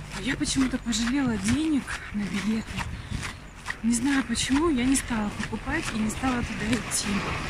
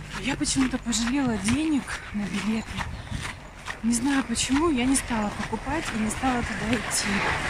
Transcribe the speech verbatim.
Я почему-то пожалела денег на билеты. Не знаю почему, я не стала покупать и не стала туда идти.